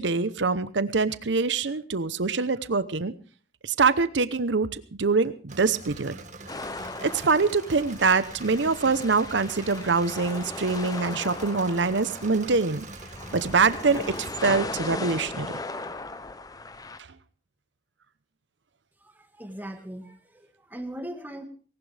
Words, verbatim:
Today, from content creation to social networking, it started taking root during this period. It's funny to think that many of us now consider browsing, streaming, and shopping online as mundane, but back then it felt revolutionary. Exactly. And what do you find